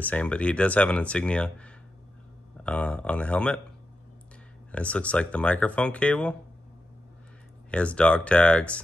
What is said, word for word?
the same, but he does have an insignia uh, on the helmet. And this looks like the microphone cable. He has dog tags.